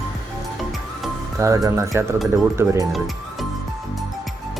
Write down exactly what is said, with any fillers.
താഴെ കാണുന്ന ക്ഷേത്രത്തിൻ്റെ ഊട്ട് വരെയാണിത്.